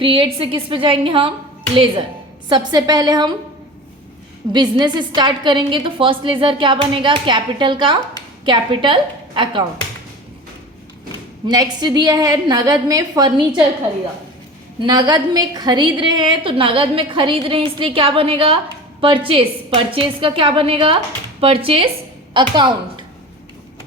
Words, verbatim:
Create से किस पे जाएंगे हम, लेज़र। सबसे पहले हम बिजनेस स्टार्ट करेंगे तो फर्स्ट लेज़र क्या बनेगा, कैपिटल का कैपिटल अकाउंट। नेक्स्ट दिया है नगद में फर्नीचर खरीदा, नगद में खरीद रहे हैं तो नगद में खरीद रहे हैं इसलिए क्या बनेगा, परचेस। परचेस का क्या बनेगा, परचेस अकाउंट।